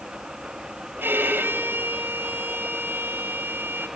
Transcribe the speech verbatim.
(no speech)